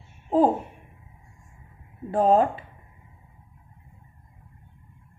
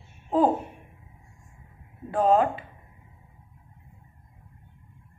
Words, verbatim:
O dot